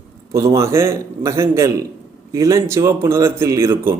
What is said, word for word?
பொதுவாக நகங்கள் இளஞ்சிவப்பு நிறத்தில் இருக்கும்.